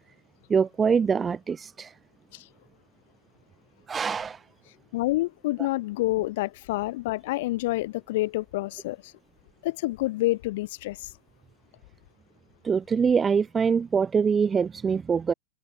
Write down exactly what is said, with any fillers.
You're quite the artist. I would not go that far, but I enjoy the creative process. It's a good way to de stress. Totally, I find pottery helps me focus.